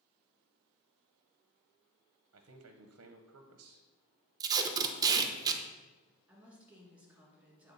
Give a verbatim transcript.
I think I can claim a purpose. I must gain his confidence.